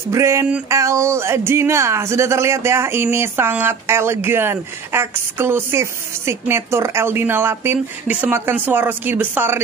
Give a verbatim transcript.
Brand Eldina sudah terlihat ya, ini sangat elegan, eksklusif, signature Eldina Latin, disematkan Swarovski besar